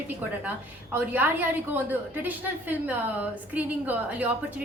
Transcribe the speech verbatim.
ಕೊಡೋಣ. ಅವ್ರು ಯಾರ್ಯಾರಿಗೂ ಒಂದು ಟ್ರೆಡಿಷನಲ್ ಫಿಲ್ಮ್ ಸ್ಕ್ರೀನಿಂಗ್ ಅಲ್ಲಿ ಆಪರ್ಚುನಿಟಿ